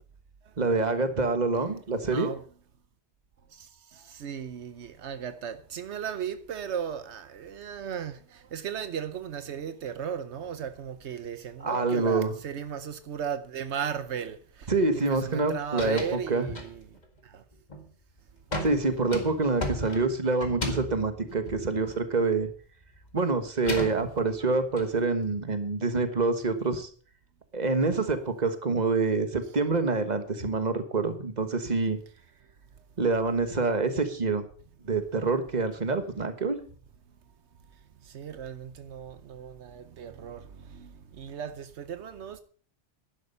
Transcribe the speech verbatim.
La de Agatha All Along, la serie. No. Sí, Agatha, sí me la vi, pero ah, es que la vendieron como una serie de terror, ¿no? O sea, como que le decían no, que Algo. la serie más oscura de Marvel. Sí, Y sí, pues más que uno nada por entraba a la ver época. y... Sí, sí, por la época en la que salió, sí le daban mucho esa temática que salió cerca de... Bueno, se apareció a aparecer en, en Disney Plus y otros en esas épocas, como de septiembre en adelante, si mal no recuerdo. Entonces sí le daban esa, ese giro de terror que al final, pues nada que ver. Sí, realmente no, no hubo nada de terror. Y las de Spider-Man no